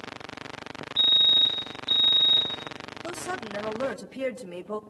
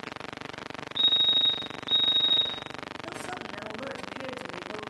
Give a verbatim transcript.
A sudden alert appeared to me.